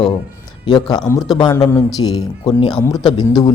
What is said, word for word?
ఈ యొక్క అమృత భాండం నుంచి కొన్ని అమృత బిందువులు